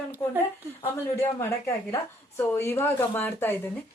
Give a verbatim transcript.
ಅನ್ಕೊಂಡೆ, ಆಮೇಲೆ ವಿಡಿಯೋ ಮಾಡಕ್ಕೆ ಆಗಿಲ್ಲ. ಸೊ ಇವಾಗ ಮಾಡ್ತಾ ಇದ್ದೀನಿ.